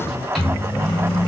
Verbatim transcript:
(no speech)